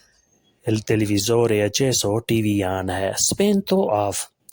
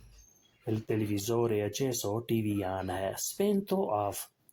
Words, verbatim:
Il televisore è acceso o T V on è spento off?